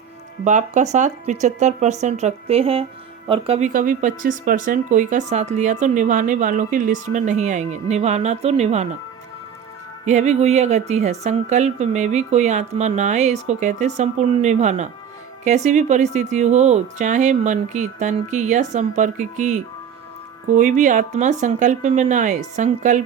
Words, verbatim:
बाप का साथ पचहत्तर परसेंट रखते हैं और कभी कभी पच्चीस परसेंट कोई का साथ लिया तो निभाने वालों की लिस्ट में नहीं आएंगे। निभाना तो निभाना, यह भी गुह्य गति है। संकल्प में भी कोई आत्मा ना आए, इसको कहते हैं संपूर्ण निभाना। कैसी भी परिस्थिति हो, चाहे मन की, तन की या संपर्क की, कोई भी आत्मा संकल्प में ना आए। संकल्प